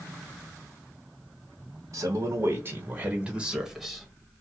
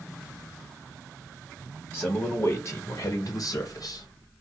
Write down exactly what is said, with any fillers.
Assemble an away team. We're heading to the surface.